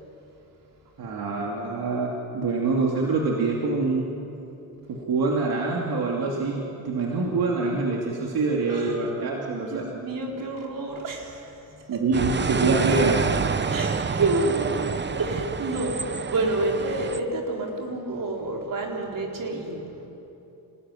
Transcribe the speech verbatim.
Ah, bueno, no sé, pero te pide como un, un jugo de naranja o algo así. ¿Te imaginas un jugo de naranja de leche? Eso sí debería llevar cárcel, o Dios sea, mío, qué horror. sí, sería feo. Qué horror. No. Bueno, vete, vete a tomar tu jugo raro en leche y